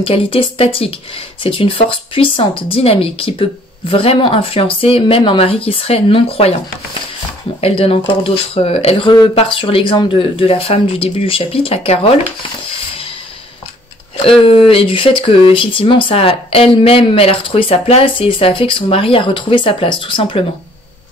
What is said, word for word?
une qualité statique. C'est une force puissante, dynamique, qui peut vraiment influencer même un mari qui serait non croyant. Bon, elle donne encore d'autres... Euh, elle repart sur l'exemple de, de la femme du début du chapitre, la Carole. Euh, et du fait que effectivement ça elle-même elle a retrouvé sa place et ça a fait que son mari a retrouvé sa place, tout simplement.